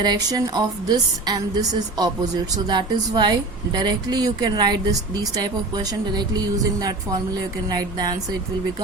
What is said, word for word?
direction of this and this is opposite. So that is why directly you can write this these type of question directly using that formula. You can write the answer. It will become